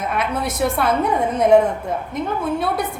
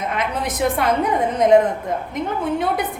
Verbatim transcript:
ആത്മവിശ്വാസം അങ്ങനെ തന്നെ നിലനിർത്തുക. നിങ്ങൾ മുന്നോട്ട്